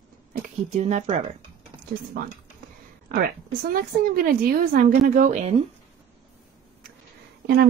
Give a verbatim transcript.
I could keep doing that forever. Just fun. Alright, so next thing I'm going to do is I'm going to go in and I'm